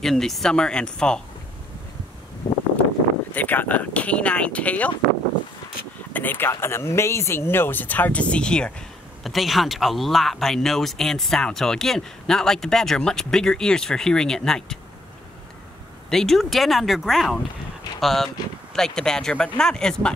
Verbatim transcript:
in the summer and fall. They've got a canine tail, and they've got an amazing nose. It's hard to see here, but they hunt a lot by nose and sound. So again, not like the badger, much bigger ears for hearing at night. They do den underground, um, like the badger, but not as much.